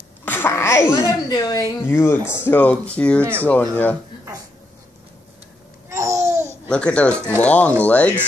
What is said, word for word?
Hi! What I'm doing. You look so cute, Sonia. Look at those long legs.